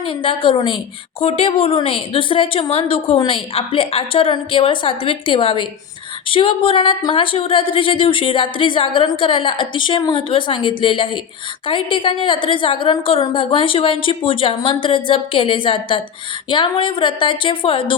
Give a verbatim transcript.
निंदा करू नये, खोटे बोलू नये, दुसऱ्याचे मन दुखवू नये, आपले आचरण केवळ सात्विक ठेवावे. शिवपुराणात महाशिवरात्रीच्या दिवशी रात्री जागरण करायला अतिशय महत्त्व सांगितलेले आहे. काही ठिकाणी रात्री जागरण करून भगवान शिवांची पूजा, मंत्र, जप केले जातात. यामुळे व्रताचे फळ